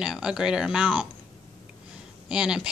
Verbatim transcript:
you know, a greater amount. And